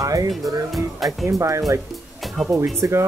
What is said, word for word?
I literally, I came by like a couple weeks ago